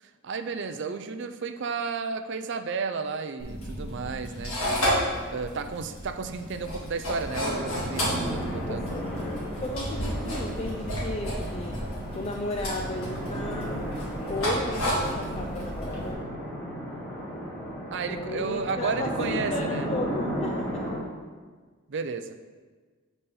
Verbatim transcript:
Aí beleza, o Júnior foi com a, com a Isabela lá e tudo mais, né? Uh, tá, cons tá conseguindo entender um pouco da história, né? Eu tô conseguindo entender que o namorado ele tá outro. Ah, ele, eu, agora ele conhece, né? Beleza.